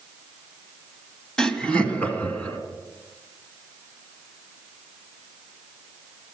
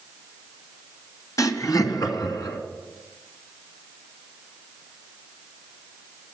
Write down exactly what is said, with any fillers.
(no speech)